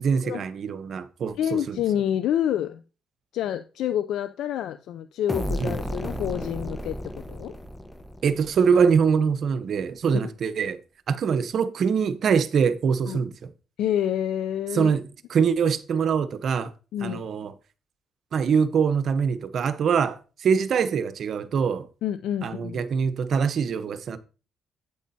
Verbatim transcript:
全世その界にいろんな報告を現するんですよ。地にいる、じゃあ中国だったら、その中国在住の法人向けってこと？えっと、それは日本語の放送なので、そうじゃなくて、あくまでその国に対して放送うん。するんですよ。そのへえ。国を知ってもらおうとか、あうん。の、まあ、友好のためにとか、あとは政治体制が違うと、うんうんあの、うん。逆に言うと正しい情報が伝わっ